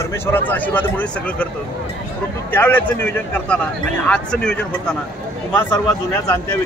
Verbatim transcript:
परमेश्वराचा आशीर्वादामुळे सगळं करतो, परंतु त्यावेळेचं नियोजन करताना आणि आजचं नियोजन होताना तुम्हा सर्व जुन्या जाणत्या